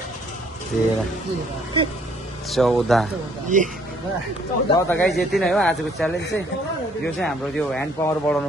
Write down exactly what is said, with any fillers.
तेरह चौदह ल त गाइस यति नै हो आजको च्यालेन्ज चाहिँ। यो चाहिँ हाम्रो त्यो ह्यान्ड पावर बढाउनु